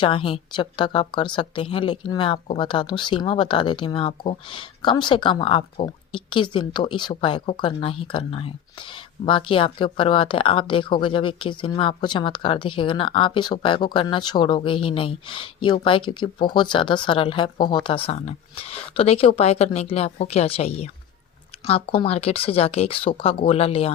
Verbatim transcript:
चाहें जब तक आप कर सकते हैं। लेकिन मैं आपको बता दूं, सीमा बता देती हूँ मैं आपको, कम से कम आपको इक्कीस दिन तो इस उपाय को करना ही करना है। बाकी आपके ऊपर बात है। आप देखोगे जब इक्कीस दिन में आपको चमत्कार दिखेगा ना, आप इस उपाय को करना छोड़ोगे ही नहीं। ये उपाय क्योंकि बहुत ज़्यादा सरल है, बहुत आसान है। तो देखिए उपाय करने के लिए आपको क्या चाहिए। आपको मार्केट से जाके एक सूखा गोला ले आना